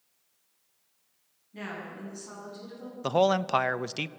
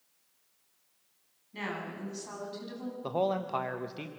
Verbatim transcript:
The whole empire was deeply